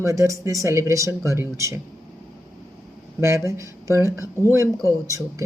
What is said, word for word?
Mothers day celebration કર્યું છે બરાબર. પણ હું એમ કહું છું કે